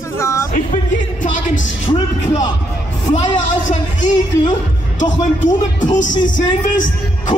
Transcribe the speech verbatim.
Ich bin jeden Tag im Stripclub, flyer als ein Igel, doch wenn du eine Pussy sehen willst,